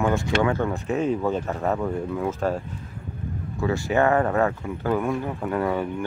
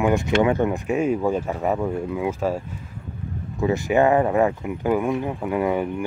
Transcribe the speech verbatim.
Como dos kilómetros no es que y voy a tardar porque me gusta curiosear, hablar con todo el mundo. Cuando no,